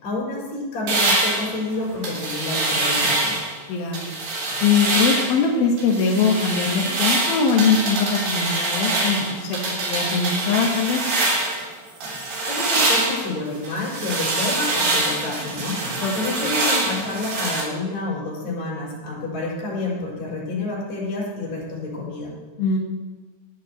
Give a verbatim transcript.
Aún así, cambia bastante seguido porque se olvida lo que es. Claro. ¿Y tú cuándo crees que debo cambiar de plazo o hay distintas actividades que se podría comenzar tal vez? Es un poco normal que reserva aprovechar, ¿no? Porque no queremos pasarla cada una o dos semanas, aunque parezca bien porque retiene bacterias y restos de comida. Mm.